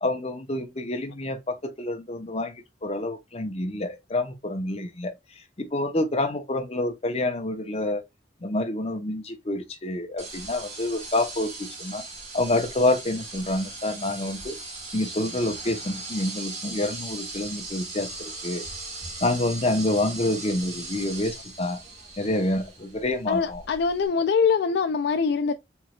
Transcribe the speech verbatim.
அவங்க வந்து இப்ப எளிமையா பக்கத்துல இருந்து வந்து வாங்கிட்டு போற அளவுக்குலாம் இங்க இல்ல. கிராமப்புறங்கள்ல இல்ல. இப்போ வந்து கிராமப்புறங்கள்ல ஒரு கல்யாண வீடுல இந்த மாரி உணவு மிஞ்சி போயிடுச்சு அப்டின்னா வந்து ஒரு காப்பகத்துக்கு சொன்னா, அவங்க அடுத்த வார்த்தை என்ன சொல்றாங்க, "சார் நாங்க வந்து நீங்க சொல்ற லொகேஷனுக்கும் எங்களுக்கும் இருநூறு கிலோமீட்டர் வித்தியாசம் இருக்கு. நாங்க வந்து அங்க வாங்குறதுக்கு எங்களுக்கு வி வேஸ்ட் தான். நெறைய வே அது விரயமாகும்." அது வந்து முதல்ல வந்து அந்த மாரி இருந்த